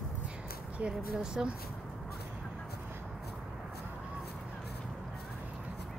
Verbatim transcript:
Cherry blossom.